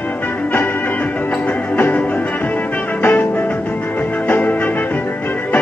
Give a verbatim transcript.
(no speech)